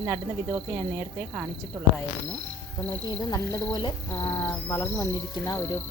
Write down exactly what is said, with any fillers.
നടുന്ന വിധമൊക്കെ ഞാൻ നേരത്തെ കാണിച്ചിട്ടുള്ളതായിരുന്നു. അപ്പോൾ നോക്കി ഇത് നല്ലതുപോലെ വളർന്നു വന്നിരിക്കുന്ന ഒരു